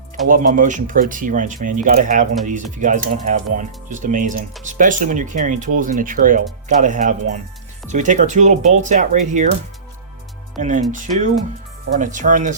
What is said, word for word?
I love my Motion Pro T-wrench, man. You got to have one of these if you guys don't have one. Just amazing, especially when you're carrying tools in the trail. Got to have one. So we take our two little bolts out right here, and then two, we're going to turn this